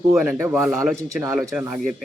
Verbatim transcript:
అని అంటే వాళ్ళు ఆలోచించిన ఆలోచన నాకు చెప్పారు.